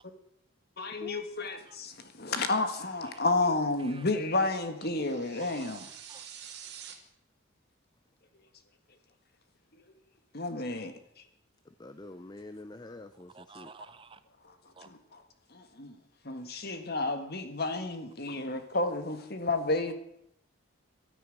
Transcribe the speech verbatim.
Find new friends. Uh-uh, um, Big Bang Theory, damn. My bad. I thought they were Man and a Half or some shit. Mm-mm. Some shit called Big Bang Theory. Cody, who see my baby?